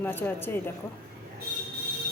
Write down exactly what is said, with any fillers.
মাছও আছে, এই দেখো।